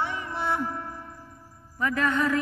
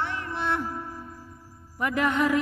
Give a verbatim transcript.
pada hari